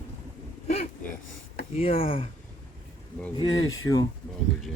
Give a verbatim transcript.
Jest. Ja. Bardzo Wiesiu. Bardzo dziękuję.